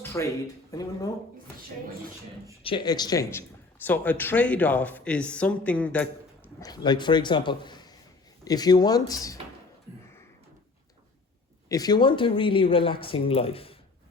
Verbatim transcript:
trade? Anyone know? Exchange. Exchange. So a trade-off is something that, like for example, if you want, if you want a really relaxing life,